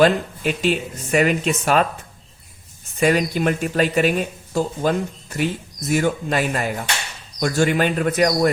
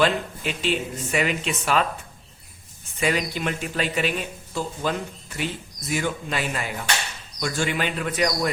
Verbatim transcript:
one eighty seven के साथ seven की मल्टीप्लाई करेंगे तो वन थ्री जीरो नाइन आएगा और जो रिमाइंडर बचेगा वो